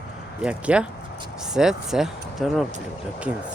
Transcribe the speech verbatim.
як я все це дороблю до кінця.